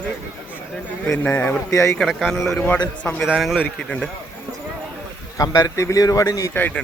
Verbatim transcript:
പിന്നെ വൃത്തിയായി കിടക്കാനുള്ള ഒരുപാട് സംവിധാനങ്ങൾ ഒരുക്കിയിട്ടുണ്ട്. കമ്പാരിറ്റീവ്ലി ഒരുപാട് നീറ്റായിട്ടുണ്ട്.